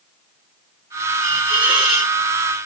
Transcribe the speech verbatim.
(no speech)